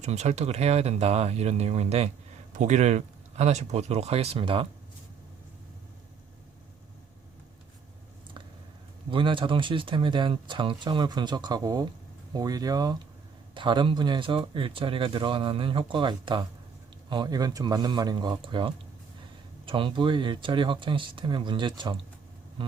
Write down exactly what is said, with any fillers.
좀 설득을 해야 된다, 이런 내용인데 보기를 하나씩 보도록 하겠습니다. 무인화 자동 시스템에 대한 장점을 분석하고 오히려 다른 분야에서 일자리가 늘어나는 효과가 있다. 어, 이건 좀 맞는 말인 것 같고요. 정부의 일자리 확장 시스템의 문제점,